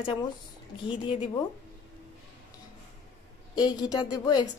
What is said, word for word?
চামচ ঘি দিয়ে দিব। এই ঘিটা দেব